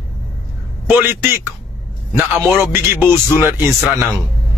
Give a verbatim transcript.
Politiek na amoro bigi bo zuner in Sranang.